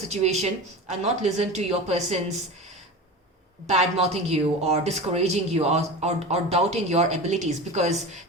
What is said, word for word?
situation and not listen to your person's bad-mouthing you or discouraging you or, or or doubting your abilities, because